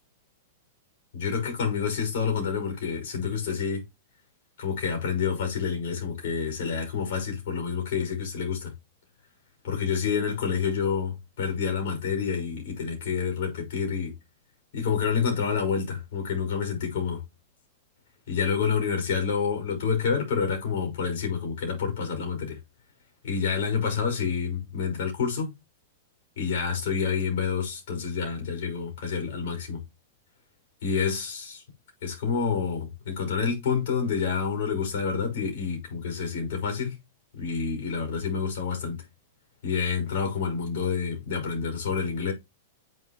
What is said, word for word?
Yo creo que conmigo sí es todo lo contrario porque siento que usted sí como que ha aprendido fácil el inglés, como que se le da como fácil por lo mismo que dice que a usted le gusta. Porque yo sí en el colegio yo perdía la materia y, y tenía que repetir y, y como que no le encontraba la vuelta, como que nunca me sentí cómodo. Y ya luego en la universidad lo, lo tuve que ver, pero era como por encima, como que era por pasar la materia. Y ya el año pasado sí me entré al curso y ya estoy ahí en B dos, entonces ya, ya llego casi al, al máximo. Y es, es como encontrar el punto donde ya a uno le gusta de verdad y, y como que se siente fácil y, y la verdad sí me ha gustado bastante. Y he entrado como al mundo de, de aprender sobre el inglés.